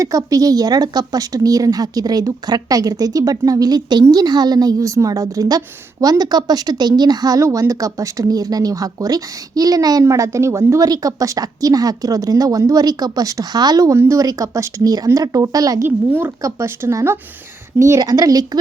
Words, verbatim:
ಕಪ್ಪಿಗೆ ಎರಡು ಕಪ್ ಅಷ್ಟು ನೀರನ್ನು ಹಾಕಿದರೆ ಇದು ಕರೆಕ್ಟ್ ಆಗಿರ್ತೈತಿ. ಬಟ್ ನಾವಿಲ್ಲಿ ತೆಂಗಿನ ಹಾಲನ್ನು ಯೂಸ್ ಮಾಡೋದ್ರಿಂದ ಒಂದು ಕಪ್ ಅಷ್ಟು ತೆಂಗಿನ ಹಾಲು ಒಂದು ಕಪ್ ಅಷ್ಟು ನೀರನ್ನ ನೀವು ಹಾಕೋರಿ. ಇಲ್ಲಿ ನಾನು ಏನು ಮಾಡತ್ತೀನಿ, ಒಂದೂವರೆ ಕಪ್ ಅಷ್ಟು ಅಕ್ಕಿನ ಹಾಕಿರೋದ್ರಿಂದ ಒಂದೂವರೆ ಕಪ್ ಅಷ್ಟು ಹಾಲು ಒಂದೂವರೆ ಕಪ್ ಅಷ್ಟು ನೀರು, ಅಂದರೆ ಟೋಟಲ್ ಆಗಿ ಮೂರು ಕಪ್ ಅಷ್ಟು ನಾನು ನೀರು ಅಂದರೆ ಲಿಕ್ವಿಡ್